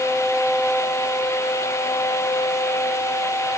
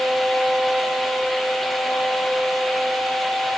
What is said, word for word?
(no speech)